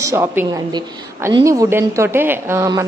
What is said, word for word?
Shopping అండి. అన్ని wooden తోటే మన